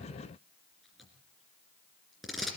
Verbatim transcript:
(no speech)